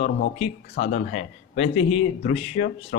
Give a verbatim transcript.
और मौखिक साधन हैं, वैसे ही दृश्य,